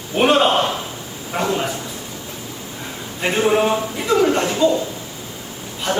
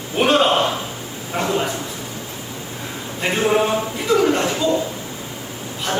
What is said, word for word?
오너라 라고 말씀하셨죠. 베드로는 믿음을 가지고 바다